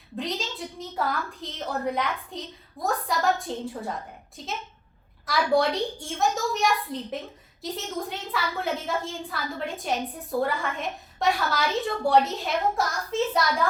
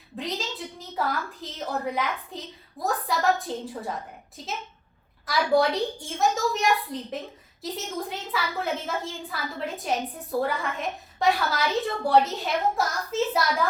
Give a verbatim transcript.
Breathing जितनी काम थी और रिलैक्स थी वो सब अब चेंज हो जाता है, ठीक है। Our body even though we are sleeping, किसी दूसरे इंसान को लगेगा कि ये इंसान तो बड़े चैन से सो रहा है, पर हमारी जो बॉडी है वो काफी ज्यादा